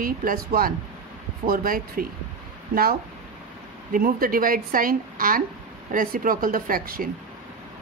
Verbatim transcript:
three plus one, four by three. Now remove the divide sign and reciprocal the fraction.